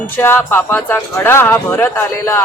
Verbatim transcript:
तुमच्या पापाचा घडा हा भरत आलेला